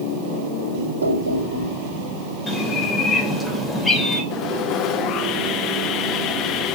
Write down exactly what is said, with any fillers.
(no speech)